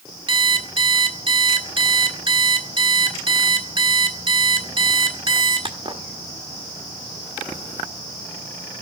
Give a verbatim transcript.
(no speech)